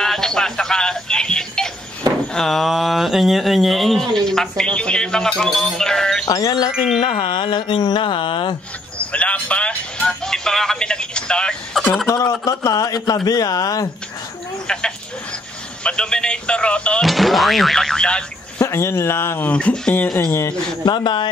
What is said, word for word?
Basta ka. Ah, inyo, inyo, inyo. Update yung mga pang-orders. Ayan, lang na ha, lang na ha. Wala pa. Hindi pa nga kami nag-start. Yung torotot ha, itabi ha. Madumi na yung torotot. Ay, ayun lang. Inyo, inyo. Bye-bye.